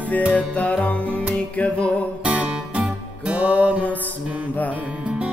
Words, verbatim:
Feta rammi che vo come un